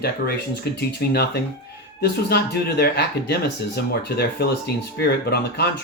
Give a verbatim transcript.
decorations could teach me nothing. This was not due to their academicism or to their Philistine spirit, but on the contrary,